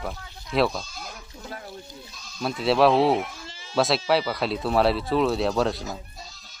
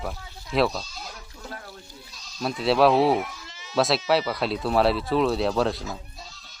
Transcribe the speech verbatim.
का हे का म्हणते ते भाऊ बसा एक पायपा खाली तुम्हाला बी चोळू द्या बरंच ना